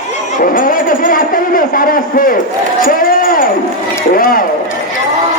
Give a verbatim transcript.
Ojalá que siga hasta una Sarasco. ¡Sí! ¡Wow!